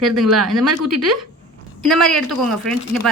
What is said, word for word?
தெரியுதுங்களா? இந்த மாதிரி குத்திட்டு இந்த மாதிரி எடுத்துக்கோங்க ஃப்ரெண்ட்ஸ். இங்கே